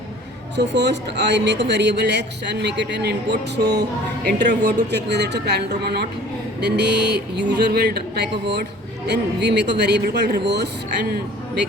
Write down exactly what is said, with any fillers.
So first I make a variable x and make it an input. So enter a word to check whether it's a palindrome or not. Then the user will type a word. Then we make a variable called reverse and make